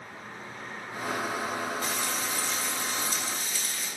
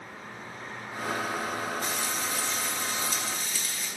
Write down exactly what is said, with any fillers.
(no speech)